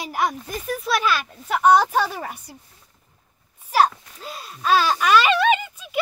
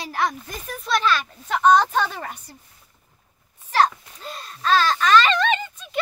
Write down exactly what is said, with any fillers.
And um, this is what happened. So I'll tell the rest. So, uh, I wanted to go